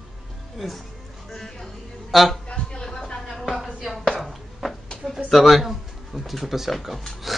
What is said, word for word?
Ah. Está bem. Vamos ter que passear o cão.